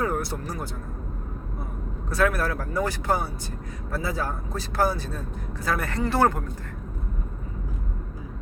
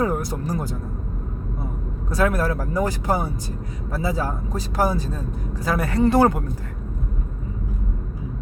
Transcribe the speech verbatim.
알 수 없는 거잖아. 어, 그 사람이 나를 만나고 싶어 하는지 만나지 않고 싶어 하는지는 그 사람의 행동을 보면 돼.